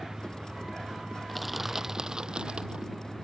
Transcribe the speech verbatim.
(no speech)